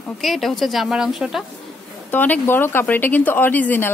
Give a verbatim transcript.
ওকে, এটা হচ্ছে জামার অংশটা। তো অনেক বড় কাপড়, এটা কিন্তু অরিজিনাল।